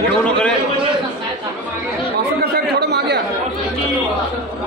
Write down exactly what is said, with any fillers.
क्यों ना करे? थोड़ा मार गया।